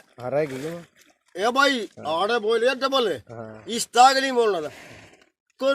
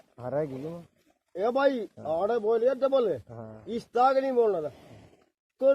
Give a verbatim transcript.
हारा की ए भाई आड़े बोलिए डबल इस ताक नहीं बोलना था